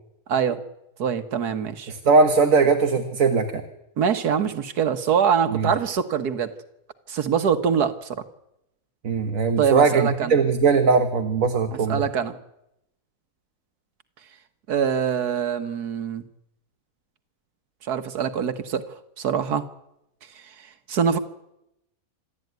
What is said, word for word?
ايوه طيب تمام ماشي. بس طبعا السؤال ده اجابته مش هتحسب لك يعني. ماشي يا عم مش مشكله، بس هو انا كنت عارف مم. السكر دي بجد، بس البصل والثوم لا بصراحه. مم. يعني طيب بصراحه كانت اسالك جديده انا، بالنسبه لي ان اعرف البصل والثوم ده. اسالك انا. أم... مش عارف اسالك اقول لك ايه بصراحه بصراحه. استنى افكر.